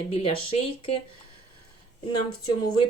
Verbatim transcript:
біля шийки. Нам в цьому випадку